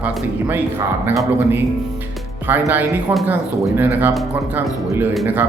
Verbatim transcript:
ภาษีไม่ขาดนะครับรถคันนี้ภายในนี่ค่อนข้างสวยนะครับค่อนข้างสวยเลยนะครับ